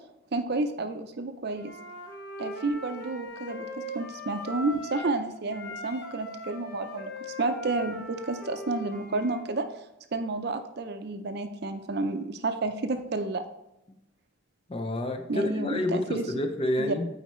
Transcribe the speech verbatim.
كان كويس أوي وأسلوبه كويس. آآ في برضه كذا بودكاست كنت سمعتهم، بصراحة أنا ناسياهم بس أنا ممكن أفتكرهم وأقولهم لك. كنت سمعت بودكاست أصلًا للمقارنة وكده، بس كان الموضوع أكتر للبنات يعني، فأنا مش عارفة هيفيدك والّا لأ، هو كده، كده يعني أي تأثير بودكاست بيفرق يعني. السوشيال